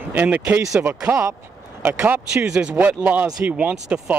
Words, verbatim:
In the case of a cop, a cop chooses what laws he wants to follow.